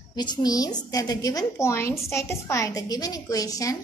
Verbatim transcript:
which means that the given point satisfies the given equation